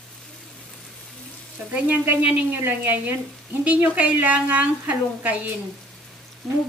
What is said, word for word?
So, ganyan-ganyanin nyo lang yan. Yun, hindi nyo kailangang halongkayin.